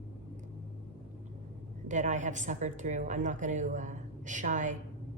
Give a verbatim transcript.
that I have suffered through. I'm not going to uh, shy